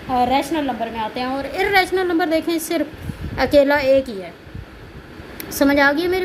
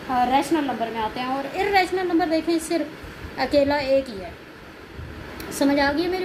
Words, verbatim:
Rational number में आते हैं, और इर्रेशनल नंबर देखें सिर्फ अकेला एक ही है। समझ आ गई मेरी